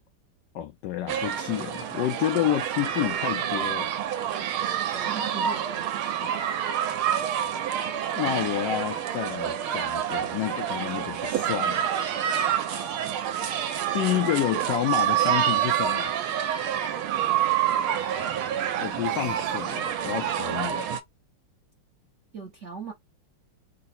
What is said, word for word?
哦，对啦，不是啊，我觉得我提示你太多了。那我要再来讲一个，那个可能就不算了。第一个有条码的商品是什么？我不放水，我要条码。有条码。